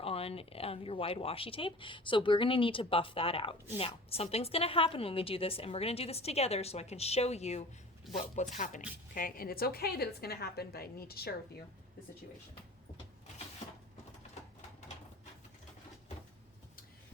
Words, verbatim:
on um, your wide washi tape. So we're going to need to buff that out. Now, something's going to happen when we do this, and we're going to do this together so I can show you what, what's happening, okay? And it's okay that it's going to happen, but I need to share with you the situation.